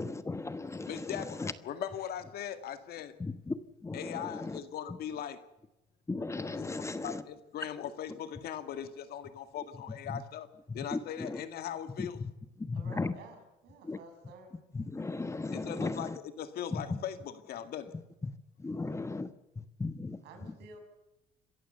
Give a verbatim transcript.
Miss Jackson, remember what I said? I said A I is going to be like, it's going to be like an Instagram or Facebook account, but it's just only going to focus on A I stuff. Didn't I say that? Isn't that how it feels? Right. Yeah. Yeah. Well, sir. It just looks like it just feels like a Facebook account, doesn't it? I'm still